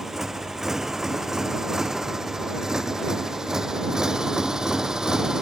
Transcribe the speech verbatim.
(no speech)